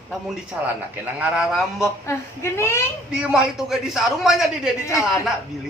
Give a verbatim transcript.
Lamun di calana kena ngararambek. Ah, geuning. Di mah itu ge di sarumanya di dia di calana, Billy.